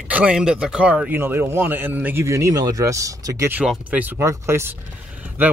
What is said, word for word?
claim that the car, you know, they don't want it, and they give you an email address to get you off Facebook Marketplace.